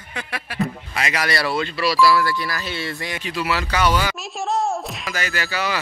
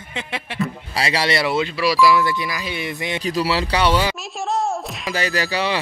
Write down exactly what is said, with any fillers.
Aí galera, hoje brotamos aqui na resenha aqui do Mano Cauã. Mentiroso! Dá ideia, Cauã.